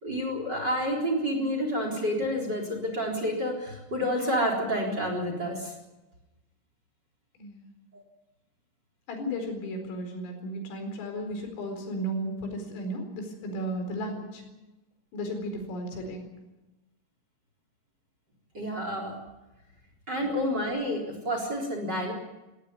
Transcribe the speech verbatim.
You, I think we'd need a translator as well. So the translator would also have to time travel with us. Yeah. I think there should be a provision that when we time travel, we should also know what is, uh, you know, this the the language. There should be default setting. Yeah. And oh my, fossils and dinosaurs.